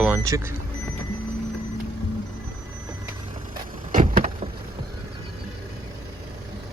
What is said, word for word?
Balonçuk.